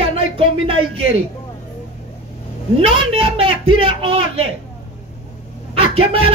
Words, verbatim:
na ikumi na igiri no ne metire othe akemera